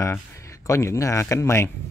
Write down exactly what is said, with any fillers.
có những cánh màn